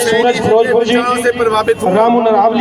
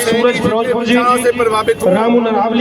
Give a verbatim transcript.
सूरज फिरोजपुर जी से प्रभावित हूँ।